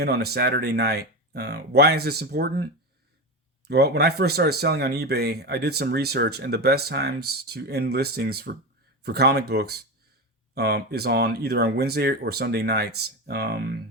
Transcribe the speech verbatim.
on a Saturday night. Uh, why is this important? Well, when I first started selling on eBay, I did some research, and the best times to end listings for, for comic books um, is on either on Wednesday or Sunday nights. Um,